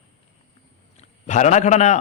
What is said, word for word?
ഭരണഘടന